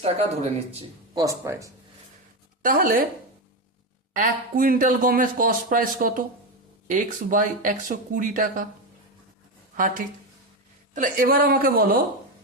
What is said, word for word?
টাকা ধরে নিচ্ছি কস্ট প্রাইস। তাহলে এক কুইন্টাল গমের কস্ট প্রাইস কত? এক্স বাই একশো কুড়ি টাকা। হ্যাঁ ঠিক। তাহলে এবার আমাকে বলো